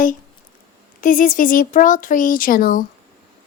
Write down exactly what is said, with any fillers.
Hi, this is Fizzy Pro three channel.